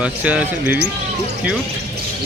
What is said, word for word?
বাচ্চা আছে বেবি, খুব কিউট।